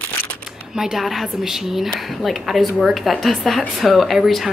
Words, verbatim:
My dad has a machine like at his work that does that, so every time